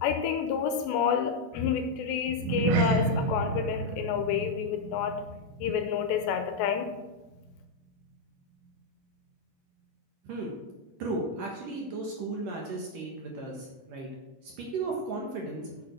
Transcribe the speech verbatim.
I think those small victories gave us a confidence in a way we would not even notice at the time. Hmm. True. Actually, those school matches stayed with us, right? Speaking of confidence,